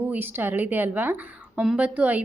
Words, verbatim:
ಇಷ್ಟು ಅರಳಿದೆ ಅಲ್ವಾ. ಒಂಬತ್ತು ಐ